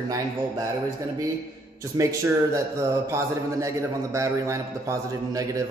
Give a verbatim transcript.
nine volt battery is going to be. Just make sure that the positive and the negative on the battery line up with the positive and negative